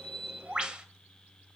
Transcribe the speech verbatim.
(no speech)